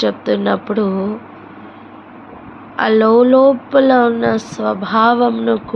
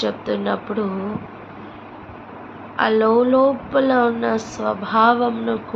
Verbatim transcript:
చెప్తున్నప్పుడు ఆ లోపల ఉన్న స్వభావంను